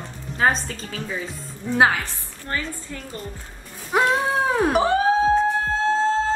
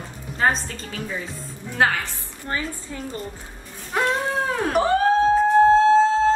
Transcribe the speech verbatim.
Now sticky fingers. Nice. Mine's tangled. Mm. Oh!